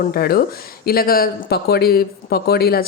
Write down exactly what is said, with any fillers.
ఉంటాడు. ఇలాగ పకోడీ పకోడీలా